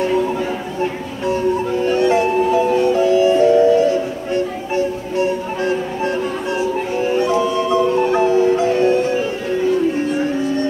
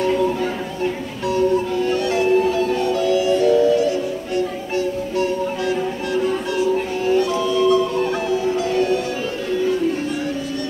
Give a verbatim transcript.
(no speech)